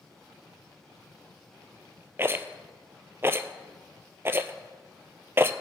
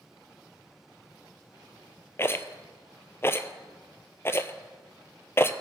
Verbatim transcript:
(no speech)